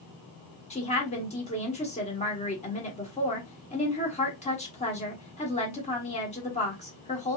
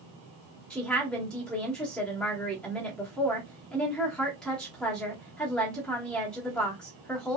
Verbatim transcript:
She had been deeply interested in Marguerite a minute before, and in her heart-touched pleasure had leant upon the edge of the box, her whole